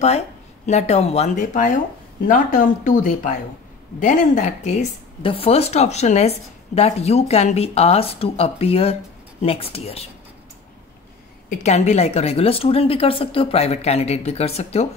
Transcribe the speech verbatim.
पाए, ना term one दे पाए हो, ना टर्म टू दे पाए हो, then in that case the first option is that you can be asked to appear next year. It can be like a regular student भी कर सकते हो, private candidate भी कर सकते हो,